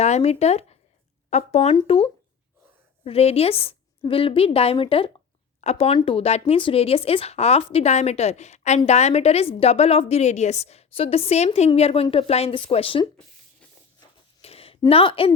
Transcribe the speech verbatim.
diameter upon two, radius will be diameter upon two. That means radius is half the diameter and diameter is double of the radius. So the same thing we are going to apply in this question. Now in